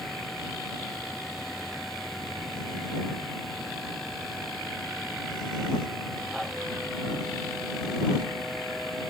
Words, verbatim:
(no speech)